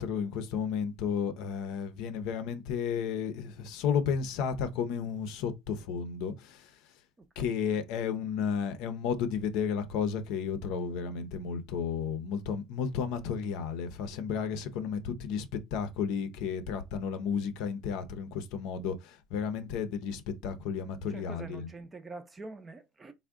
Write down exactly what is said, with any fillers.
in questo momento eh, viene veramente solo pensata come un sottofondo, che è un, è un modo di vedere la cosa che io trovo veramente molto, molto, molto amatoriale. Fa sembrare, secondo me, tutti gli spettacoli che trattano la musica in teatro in questo modo veramente degli spettacoli Cioè, cos'è? Non amatoriali. c'è integrazione?